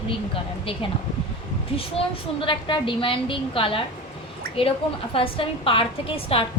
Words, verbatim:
Green colour, দেখে নাও ভীষণ সুন্দর একটা ডিমান্ডিং কালার। এরকম ফার্স্ট আমি পাড় থেকে স্টার্ট